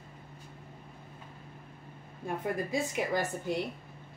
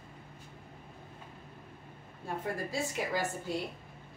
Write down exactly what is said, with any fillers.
Now for the biscuit recipe,